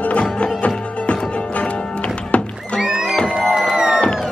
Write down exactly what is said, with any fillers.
(no speech)